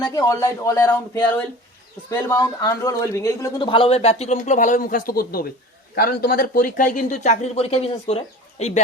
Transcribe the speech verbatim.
নাকি all light all around farewell spell bound আনরোল wellbeing এইগুলো কিন্তু ভালোভাবে ব্যতিক্রমগুলো ভালোভাবে মুখস্থ করতে হবে, কারণ তোমাদের পরীক্ষায় কিন্তু চাকরির পরীক্ষায় বিশেষ করে এই